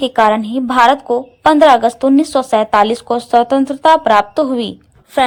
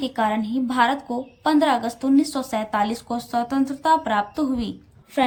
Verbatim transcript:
के कारण ही भारत को पंद्रह अगस्त उन्नीस सौ सैतालीस को स्वतंत्रता प्राप्त हुई।